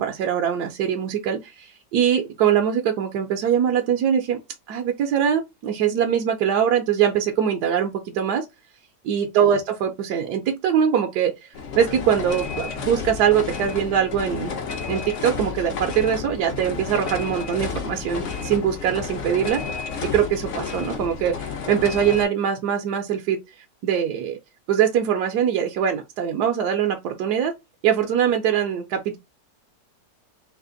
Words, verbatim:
para hacer ahora una serie musical. Y con la música como que empezó a llamar la atención y dije, ah, ¿de qué será? Dije, es la misma que la obra, entonces ya empecé como a indagar un poquito más. Y todo esto fue pues en, en TikTok, ¿no? Como que ves que cuando buscas algo, te quedas viendo algo en, en TikTok, como que a partir de eso ya te empieza a arrojar un montón de información sin buscarla, sin pedirla. Y creo que eso pasó, ¿no? Como que empezó a llenar más, más, más el feed de, pues, de esta información y ya dije, bueno, está bien, vamos a darle una oportunidad. Y afortunadamente eran capítulos